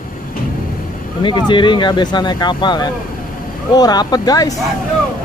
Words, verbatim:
Ini ke Ciri nggak bisa naik kapal ya. Oh rapet guys.